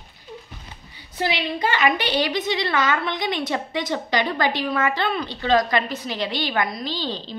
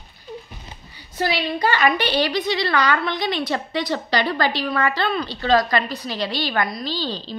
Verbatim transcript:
so నేను ఇంకా అంటే ఏబిసిడీలు నార్మల్గా నేను చెప్తే చెప్తాడు, బట్ ఇవి మాత్రం ఇక్కడ కనిపిస్తున్నాయి కదా, ఇవన్నీ